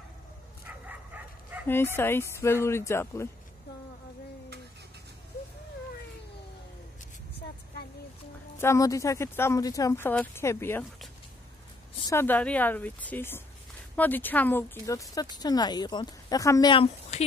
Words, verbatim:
ეს აი ველური ძაღლი. წამოდით აქეთ, წამოდით ამ ხელად ქები აქვთ. სად არის არ ვიცი. მოდი ჩამოვკიდოთ და თვითონ აიღონ. ეხლა მე ამ